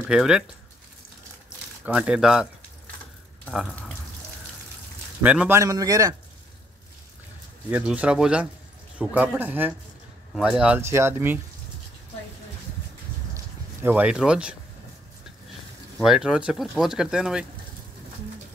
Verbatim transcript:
Favourite कांटेदार। हाँ हाँ मेरे में पानी मन में कह रहे हैं। ये दूसरा बोझा सूखा पड़ा है। हमारे आलसी आदमी। ये वाइट रोज वाइट रोज से प्रपोज करते हैं ना भाई।